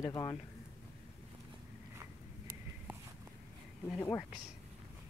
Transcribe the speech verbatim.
live on. And then it works.